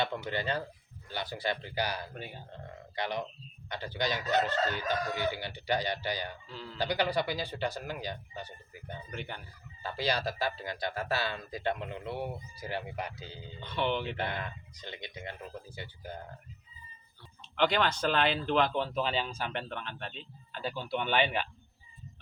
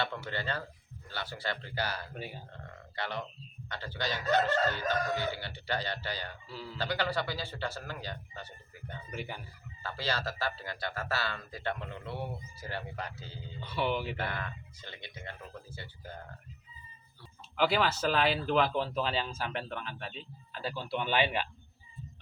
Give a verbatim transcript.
Pemberiannya langsung saya berikan. berikan. Uh, kalau ada juga yang harus ditaburi dengan dedak ya ada ya. Hmm. Tapi kalau sapinya sudah seneng ya langsung diberikan. Berikan. Tapi ya tetap dengan catatan tidak melulu jerami padi. Oh gitu. Kita selingi dengan rumput hijau juga. Oke Mas, selain dua keuntungan yang sampai terangkan tadi, ada keuntungan lain nggak?